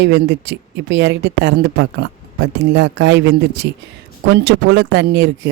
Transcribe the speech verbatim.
காய் வெந்துருச்சு. இப்போ இறக்கிட்டு திறந்து பார்க்கலாம். பார்த்திங்களா, காய் வெந்துருச்சு. கொஞ்சம் போல் தண்ணி இருக்குது.